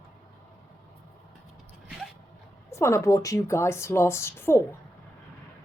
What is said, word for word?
This one I brought to you guys last fall.